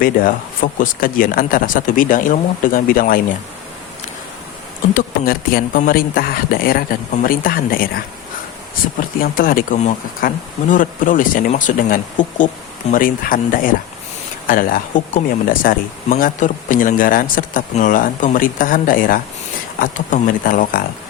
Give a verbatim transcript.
beda fokus kajian antara satu bidang ilmu dengan bidang lainnya. Untuk pengertian pemerintah daerah dan pemerintahan daerah, seperti yang telah dikemukakan, menurut penulis yang dimaksud dengan hukum pemerintahan daerah adalah hukum yang mendasari, mengatur penyelenggaraan serta pengelolaan pemerintahan daerah atau pemerintahan lokal.